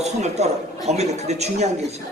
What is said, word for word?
손을 떨어. 거기도 근데 중요한 게 있어요.